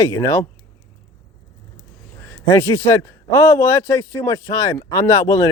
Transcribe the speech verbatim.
you know? And she said, oh, well, that takes too much time. I'm not willing to